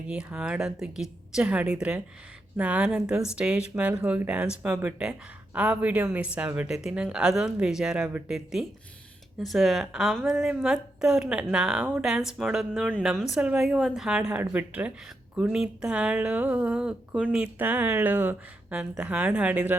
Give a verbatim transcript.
ಈ ಹಾಡಂತೂ ಗಿಚ್ಚ ಹಾಡಿದರೆ ನಾನಂತೂ ಸ್ಟೇಜ್ ಮೇಲೆ ಹೋಗಿ ಡ್ಯಾನ್ಸ್ ಮಾಡಿಬಿಟ್ಟೆ. ಆ ವಿಡಿಯೋ ಮಿಸ್ ಆಗಿಬಿಟ್ಟೈತಿ. ನಂಗೆ ಅದೊಂದು ಬೇಜಾರಾಗ್ಬಿಟ್ಟೈತಿ. ಸೊ ಆಮೇಲೆ ಮತ್ತು ಅವ್ರನ್ನ ನಾವು ಡ್ಯಾನ್ಸ್ ಮಾಡೋದು ನೋಡಿ ನಮ್ಮ ಸಲುವಾಗಿ ಒಂದು ಹಾಡು ಹಾಡಿಬಿಟ್ರೆ, ಕುಣಿತಾಳೋ ಕುಣಿತಾಳೋ ಅಂತ ಹಾಡು ಹಾಡಿದ್ರೆ